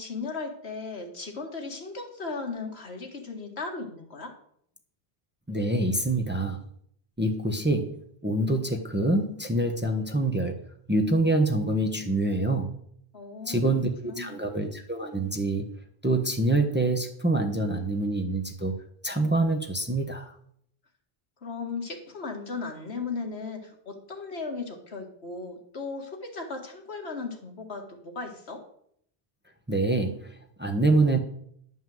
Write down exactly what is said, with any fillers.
진열할 때 직원들이 신경 써야 하는 관리 기준이 따로 있는 거야? 네, 있습니다. 입구 시 온도 체크, 진열장 청결, 유통기한 점검이 중요해요. 어, 직원들이 그렇구나. 장갑을 착용하는지, 또 진열 때 식품 안전 안내문이 있는지도 참고하면 좋습니다. 그럼 식품 안전 안내문에는 어떤 내용이 적혀 있고 또 소비자가 참고할 만한 정보가 또 뭐가 있어? 네, 안내문에